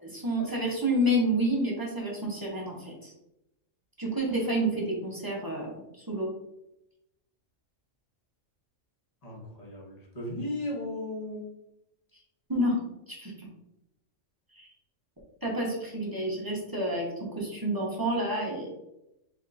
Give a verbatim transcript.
Son sa version humaine, oui, mais pas sa version sirène, en fait. Du coup, des fois, il nous fait des concerts, heu, sous l'eau. Incroyable. Je peux venir ou? Non, tu peux pas. Tu as pas ce privilège. Reste, heu, avec ton costume d'enfant là et